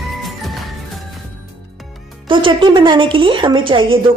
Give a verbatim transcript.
तो चटनी बनाने के लिए हमें चाहिए दो